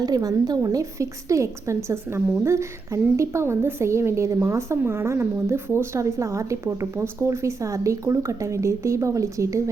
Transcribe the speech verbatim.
Salary வந்த உடனே fixed expenses நம்ம வந்து கண்டிப்பாக வந்து செய்ய வேண்டியது. மாதம் ஆனால் நம்ம வந்து போஸ்ட் ஆஃபீஸில் ஆர்டி போட்டிருப்போம், ஸ்கூல் ஃபீஸ் ஆர்டி, குழு கட்ட வேண்டியது, தீபாவளி சீட்டு,